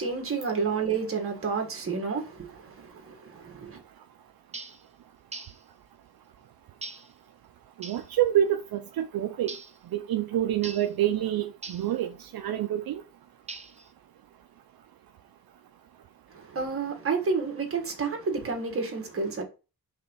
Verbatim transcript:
changing our knowledge and our thoughts, you know. What should be the first topic we include in our daily knowledge sharing routine? Uh, I think we can start with the communication skills.